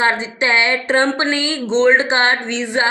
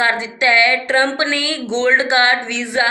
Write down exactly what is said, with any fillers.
ਕਰ ਦਿੱਤਾ ਹੈ। ਟਰੰਪ ਨੇ ਗੋਲਡ ਕਾਰਡ ਵੀਜ਼ਾ